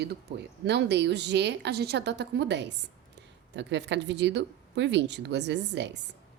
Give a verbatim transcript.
do apoio. Não dei o G, a gente adota como dez. Então, aqui vai ficar dividido por vinte, duas vezes dez.